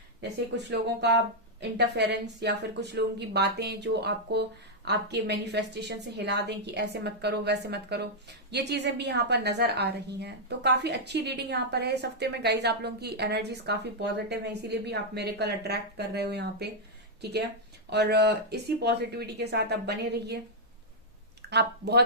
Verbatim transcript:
जैसे कुछ लोगों का इंटरफेरेंस या फिर कुछ लोगों की बातें जो आपको आपके मैनिफेस्टेशन से हिला दें कि ऐसे मत करो वैसे मत करो, ये चीजें भी यहाँ पर नजर आ रही हैं। तो काफी अच्छी रीडिंग यहाँ पर है इस हफ्ते में गाइज। आप लोगों की एनर्जीज काफी पॉजिटिव है, इसीलिए भी आप मिरेकल अट्रैक्ट कर रहे हो यहाँ पे, ठीक है। और इसी पॉजिटिविटी के साथ आप बने रहिए। आप बहुत